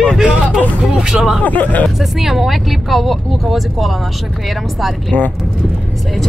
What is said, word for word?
Pokušavam. Sad snimamo ovaj klip kao Luka vozi kola naše, kreiramo stari klip. Sljedeći